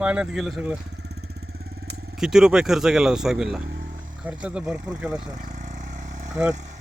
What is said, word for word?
पाण्यात गेलं सगळं. किती रुपये खर्च केला सोयाबीनला? खर्च तर भरपूर केला सर. खत